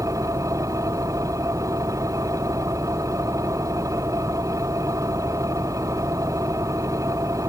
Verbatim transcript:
(no speech)